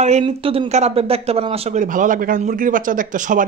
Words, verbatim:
এই নিত্যদিন কার আপডেট দেখতে পারেন, আশা করি ভালো লাগবে, কারণ মুরগির বাচ্চা দেখতে সবার